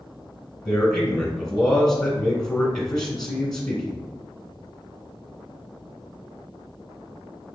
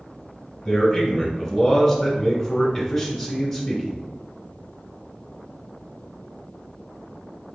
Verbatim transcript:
They are ignorant of laws that make for efficiency in speaking.